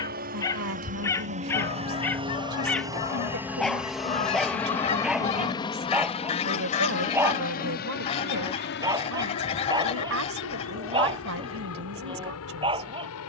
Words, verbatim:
I had nothing fierce, just a thing that moved and turned in waves. Never panicked or made one appear, but went, fully absent of me, lifelike paintings and sculptures.